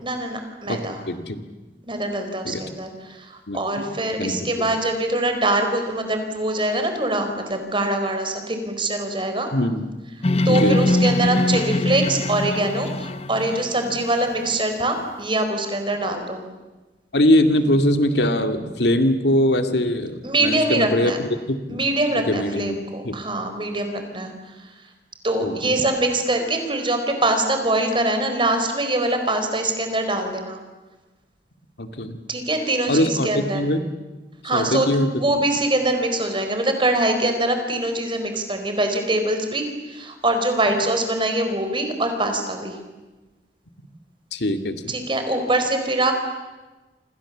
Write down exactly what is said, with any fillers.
ना ना ना मैदा, ओके, ठीक। मैदा डलता है ठीक है, उसके ठीक। अंदर। और फिर हम्म, इसके हम्म, बाद जब ये थोड़ा डार्क मतलब वो हो जाएगा ना, थोड़ा मतलब गाढ़ा गाढ़ा सा थिक मिक्सचर हो जाएगा, हम्म, तो फिर ठीक। उसके अंदर आप चिली फ्लेक्स, ऑरिगेनो और ये जो सब्जी वाला मिक्सचर था, ये आप उसके अंदर डाल दो। और ये इतने प्रोसेस में क्या फ्लेम को ऐसे मैनेज मीडियम ही करना रखना पड़ेगा है, फिर? मीडियम ओके, रखना है मीडियम। फ्लेम को, ठीक। हाँ मीडियम रखना है। तो ओके। ये सब मिक्स करके फिर जो आपने पास्ता बॉईल करा है ना, लास्ट में ये वाला पास्ता इसके अंदर डाल देना। ओके। ठीक है, तीनों और जो चीज के सॉटे किए अंदर। हुए, हाँ सॉटे सो किए हुए वो भी इसी के अंदर मिक्स हो जाएगा, मतलब कढ़ाई के अंदर आप तीनों चीजें मिक्स करनी है, वेजिटेबल्स भी और जो व्हाइट सॉस बनाई है वो भी और पास्ता भी। ठीक है जी। ठीक है, ऊपर से फिर आप